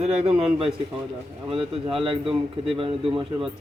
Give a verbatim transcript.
একদম নন স্পাইসি খাওয়া দাওয়া, আমাদের তো ঝাল একদম খেতে পারে না, দু মাসের বাচ্চা।